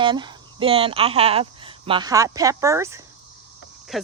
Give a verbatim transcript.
And then I have my hot peppers, because